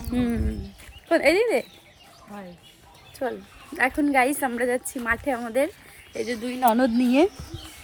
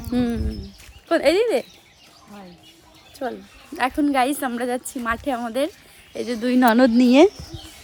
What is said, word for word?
হুম এদিকে চল এখন গাইস আমরা যাচ্ছি মাঠে আমাদের এই যে দুই ননদ নিয়ে।